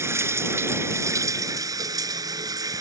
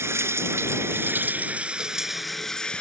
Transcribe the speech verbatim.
(no speech)